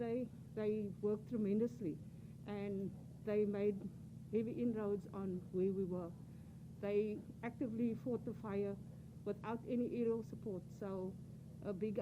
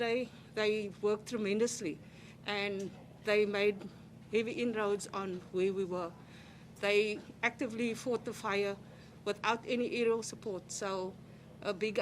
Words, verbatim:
They, they worked tremendously and they made heavy inroads on where we were. They actively fought the fire without any aerial support, so a big